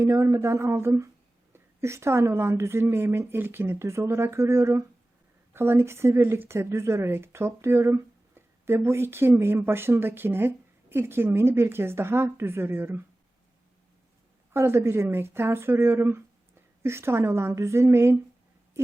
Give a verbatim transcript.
İğne örmeden aldım. üç tane olan düz ilmeğimin ilkini düz olarak örüyorum. Kalan ikisini birlikte düz örerek topluyorum. Ve bu iki ilmeğin başındakini, ilk ilmeğini bir kez daha düz örüyorum. Arada bir ilmek ters örüyorum. üç tane olan düz ilmeğin